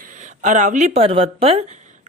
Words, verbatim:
अरावली पर्वत पर